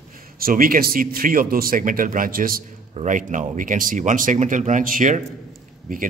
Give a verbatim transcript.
So we can see three of those segmental branches right now. We can see one segmental branch here. We can